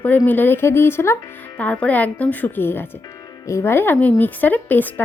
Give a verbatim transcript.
করে মিলে রেখে দিয়েছিলাম, তারপরে একদম শুকিয়ে গেছে। এবারে আমি মিক্সারে পেস্টটা